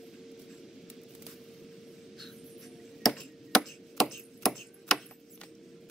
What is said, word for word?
(no speech)